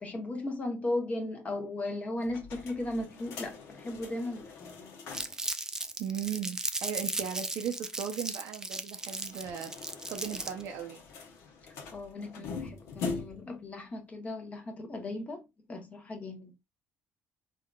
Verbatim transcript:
باحبوش مثلًا طاجن أو اللي هو ناس بتاكله كده مسلوق، لأ، باحبه دايمًا متحمّر. إمم، أيوه أنتِ على سيرة الطاجن بقى أنا بجد باحب طاجن البامية أوي. آه، وأنا كمان باحبه كمان لمّا بيبقى باللحمة كده واللحمة تبقى دايبة، بيبقى بصراحة جامد.